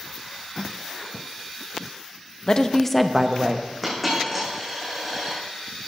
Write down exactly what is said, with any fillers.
Let it be said, by the way,